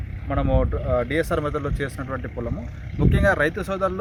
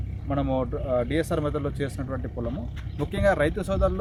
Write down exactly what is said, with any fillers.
మనము డిఎస్ఆర్ మెథడ్లో చేసినటువంటి పొలము. ముఖ్యంగా రైతు సోదరులు